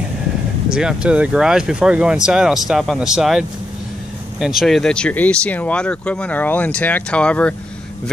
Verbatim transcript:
As I get up to the garage, before we go inside, I'll stop on the side and show you that your A C and water equipment are all intact. However,